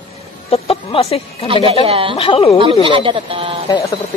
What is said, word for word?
tetap masih kadang-kadang ya, malu gitu loh. Ada tetap. Kayak seperti